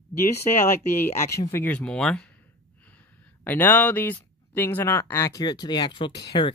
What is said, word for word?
Do you say I like the action figures more? I know these things are not accurate to the actual character.